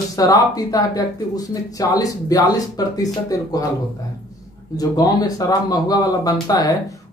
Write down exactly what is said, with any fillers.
शराब पीता है व्यक्ति उसमें चालीस बयालीस प्रतिशत एल्कोहल होता है। जो गांव में शराब महुआ वाला बनता है